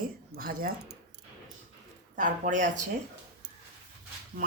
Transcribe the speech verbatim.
ভাজা। তারপরে আছে